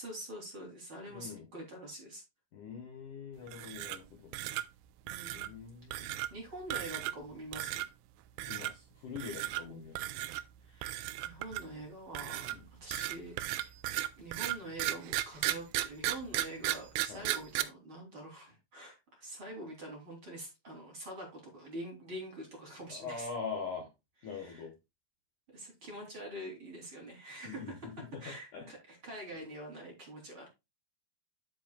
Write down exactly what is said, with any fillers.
そうそうそうです。あれもすっごい楽しいです。うん、なるほどなるほど。日本の映画とかも見ます？見ます。古い映画とかも見ます。日本の映画は私日本の映画も数多くて、日本の映画最後見たのなんだろう。最後見たの本当にあの貞子とかリンリングとかかもしれないです。ああ、なるほど。気持ち悪いですよね。海外にはない気持ち悪い。